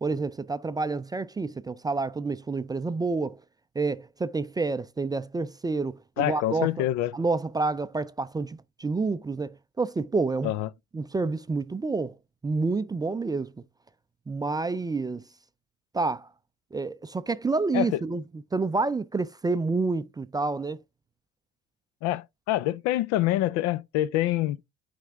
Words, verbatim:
Por exemplo, você está trabalhando certinho, você tem um salário todo mês com uma empresa boa, é, você tem férias, você tem décimo terceiro, Ah, igual a com nossa, certeza. a nossa praga participação de, de lucros, né? Então, assim, pô, é um, Aham. um serviço muito bom, muito bom mesmo. Mas, tá, é, só que é aquilo É, ali, você cê- não, você não vai crescer muito e tal, né? é, ah, depende também, né? Tem, é, tem, tem-